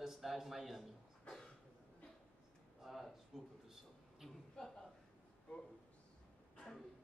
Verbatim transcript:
da cidade de Miami. Ah, desculpa, pessoal.